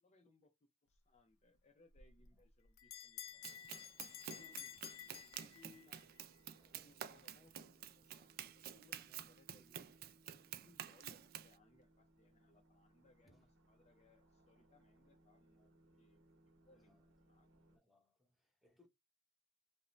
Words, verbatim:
lo vedo un po' più costante. R T X invece l'ho visto ogni tanto anche appartiene alla Panda, che è una squadra che storicamente fa molti piccoli. Esatto, esatto. E tu